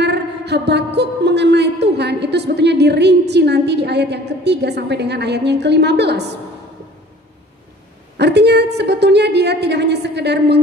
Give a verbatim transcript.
Habakuk mengenai Tuhan itu sebetulnya dirinci nanti di ayat yang ketiga sampai dengan ayatnya yang kelima belas. Artinya sebetulnya dia tidak hanya sekedar